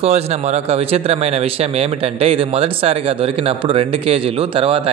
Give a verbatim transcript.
తెలుసుకోవాల్సిన మరొక విచిత్రమైన విషయం ఏమిటంటే ఇది మొదటిసారిగా దొరికినప్పుడు రెండు కేజీలు, తర్వాత